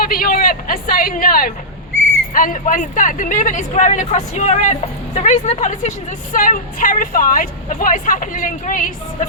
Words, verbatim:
over Europe are saying no. And when that, the movement is growing across Europe, the reason the politicians are so terrified of what is happening in Greece, the